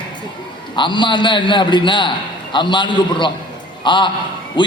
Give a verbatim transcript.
அம்மான்னா என்ன அப்படின்னா அம்மான்னு கூப்பிடுறோம். ஆ